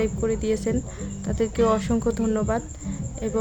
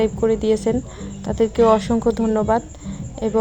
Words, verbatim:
Subscribe করে দিয়েছেন তাদেরকে অসংখ্য ধন্যবাদ। এবং